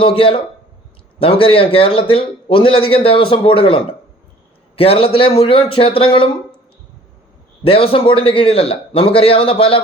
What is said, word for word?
നോക്കിയാലോ? നമുക്കറിയാം കേരളത്തിൽ ഒന്നിലധികം ദേവസ്വം ബോർഡുകളുണ്ട്. കേരളത്തിലെ മുഴുവൻ ക്ഷേത്രങ്ങളും ദേവസ്വം ബോർഡിൻ്റെ കീഴിലല്ല. നമുക്കറിയാവുന്ന പല